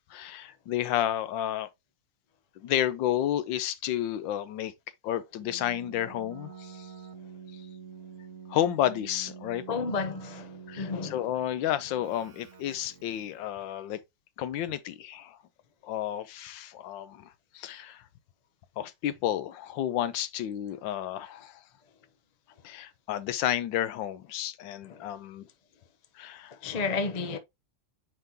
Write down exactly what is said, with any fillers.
They have uh, their goal is to uh, make or to design their home home bodies, right? Home buds. So Mm-hmm. uh, yeah, so um, it is a uh, like community of um, of people who wants to uh, uh, design their homes and um, Share idea.